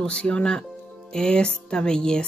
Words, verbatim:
soluciona esta belleza.